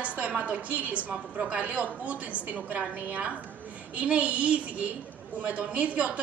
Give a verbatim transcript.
Στο αιματοκύλισμα που προκαλεί ο Πούτιν στην Ουκρανία είναι οι ίδιοι που με τον ίδιο